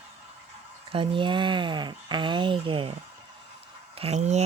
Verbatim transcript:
건이야, 아이고, 강이야.